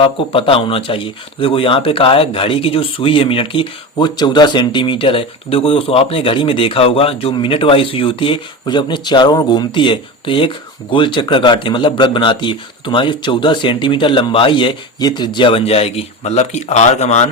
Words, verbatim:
आपको पता होना चाहिए। तो देखो यहाँ पे कहा है घड़ी की जो सुई है मिनट की वो चौदह सेंटीमीटर है। तो देखो दोस्तों आपने घड़ी में देखा होगा जो मिनट वाली सुई होती है वो जब अपने चारों ओर घूमती है तो एक गोल चक्र काटती है, मतलब वृत्त बनाती है। तो तुम्हारी जो चौदह सेंटीमीटर लंबाई है ये त्रिज्या बन जाएगी, मतलब कि आर का मान